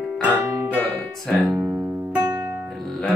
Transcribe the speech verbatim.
under ten.